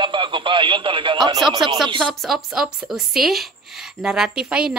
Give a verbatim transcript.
Bago pa, yun talagang ops, ano, ops, ops, ops, ops, ops, ops, ops, see? Na-ratify na.